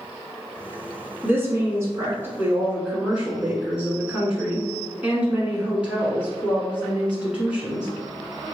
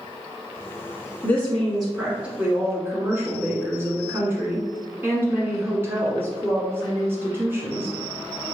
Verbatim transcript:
This means practically all the commercial bakers of the country and many hotels, clubs, and institutions